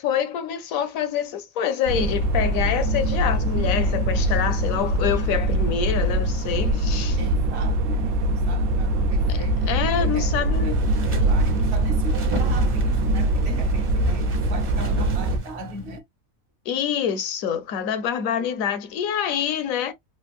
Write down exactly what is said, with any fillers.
foi e começou a fazer essas coisas aí, de pegar e assediar as mulheres, sequestrar, sei lá, eu fui a primeira, né? Não sei. Não sabe, não sabe. É, não sabe. Tá nesse mundo rápido, né? Porque de repente vai ficar uma barbaridade, né? Isso, cada barbaridade. E aí, né?